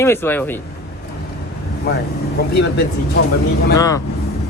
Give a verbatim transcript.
นี่ไม่สวยว่ะพี่ไม่ของพี่มันเป็นสีช่องแบบนี้ใช่ไหม